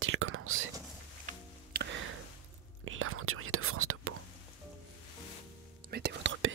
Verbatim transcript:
a-t-il commencé? L'aventurier de France de Pau. Mettez votre pays